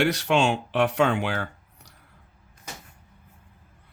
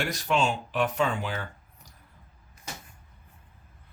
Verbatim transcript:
latest phone uh, firmware.